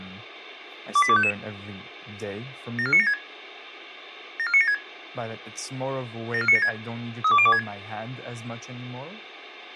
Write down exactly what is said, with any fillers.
I still learn every day from you. But it's more of a way that I don't need you to hold my hand as much anymore.